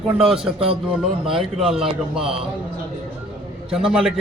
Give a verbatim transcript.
పదకొండవ శతాబ్దంలో నాయకురాలు నాగమ్మ చెన్నమల్లికి